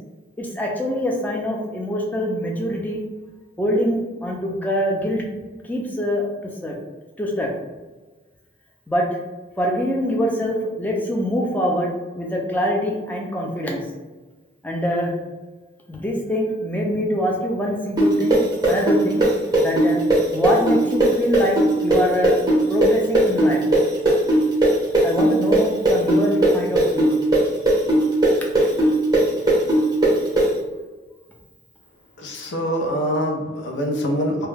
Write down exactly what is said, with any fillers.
It's actually a sign of emotional maturity. Holding onto gu- guilt keeps uh, to stuck. To stuck. But forgiving yourself lets you move forward with the clarity and confidence. And uh, this thing made me to ask you one simple thing, another thing that uh, what makes you feel like you are uh, progressing in life? I want to know from your point of view. So, uh, when someone